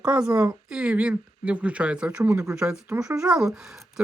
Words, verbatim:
Вказував, і він не включається. Чому не включається? Тому що жало